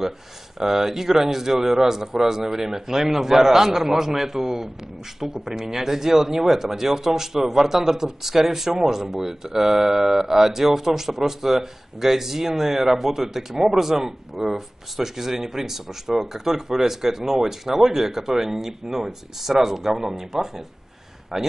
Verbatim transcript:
Игры они сделали разных в разное время. Но именно в War Thunder можно эту штуку применять. Да дело не в этом, а дело в том, что в War Thunder скорее всего можно будет. А дело в том, что просто гайдзины работают таким образом с точки зрения принципа, что как только появляется какая-то новая технология, которая не, ну, сразу говном не пахнет, они